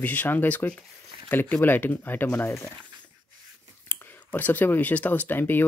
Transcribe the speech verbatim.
विशेषांक है, इसको एक कलेक्टिबल आइटम आइटम बनाया जाता है। और सबसे बड़ी विशेषता उस टाइम पे ये